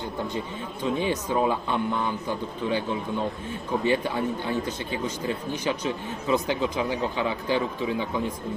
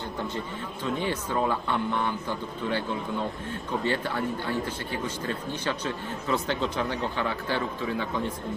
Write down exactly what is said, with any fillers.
tam gdzie to nie jest rola amanta, do którego lgną kobiety, ani, ani też jakiegoś trefnisia, czy prostego czarnego charakteru, który na koniec